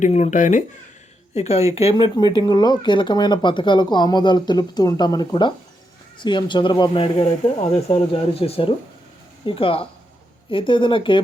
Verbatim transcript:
మీటింగ్లు ఉంటాయని, ఇక ఈ కేబినెట్ మీటింగుల్లో కీలకమైన పథకాలకు ఆమోదాలు తెలుపుతూ ఉంటామని కూడా సీఎం చంద్రబాబు నాయుడు గారు అయితే ఆదేశాలు జారీ చేశారు. ఇక ఏ తేదీన కే